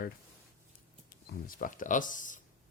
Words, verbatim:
Und jetzt macht er aus.